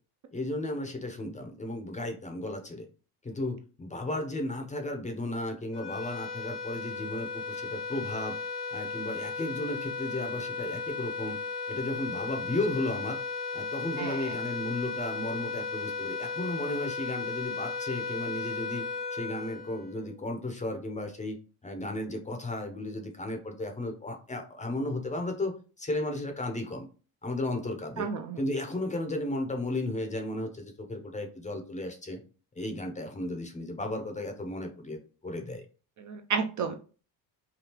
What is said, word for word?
এজন্যে আমরা সেটা শুনতাম এবং গাইতাম গলা ছেড়ে। কিন্তু বাবার যে না থাকার বেদনা কিংবা বাবা না থাকার পরে যে জীবনের উপর সেটার প্রভাব আ কিংবা একেকজনের ক্ষেত্রে যে আবার সেটা একেক রকম। এটা যখন বাবা বিয়োগ হলো আমার, আ তখন কিন্তু আমি এই হ্যাঁ। গানের মূল্যটা, মর্মটা এখন বুঝতে পারি। এখনো মনে হয় সেই গানটা যদি বাজছে কিংবা নিজে যদি সেই গানের ক যদি কণ্ঠস্বর কিংবা সেই আ গানের যে কথা এগুলো যদি কানে পড়তো এখনো অ এ এমনও হতে পারে আমরা তো ছেলে মানুষেরা কাঁদি কম। আমাদের অন্তর কাঁদে। হ্যাঁ, হ্যাঁ, হ্যাঁ। কিন্তু এখনো কেন জানি মনটা মলিন হয়ে যায়। মনে হচ্ছে যে চোখের কোঠায় একটু জল চলে আসছে। এই গানটা এখন যদি শুনি যে বাবার কথা এত মনে করিয়ে করে দেয়। উম একদম।